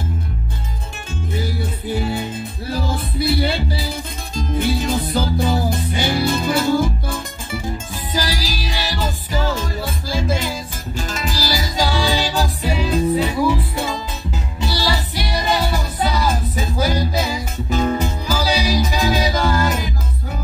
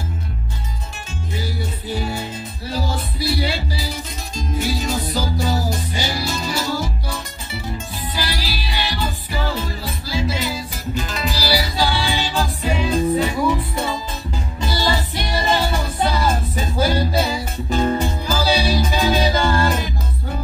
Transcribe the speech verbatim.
Ellos tienen los billetes y nosotros el producto. Seguiremos con los fletes, les daremos ese gusto. La sierra nos hace fuerte, no le dejaré dar.